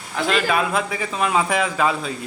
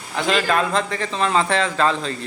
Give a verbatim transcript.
আসলে ডাল ভাত দেখে তোমার মাথায় আজ ডাল হয়ে গিয়েছে।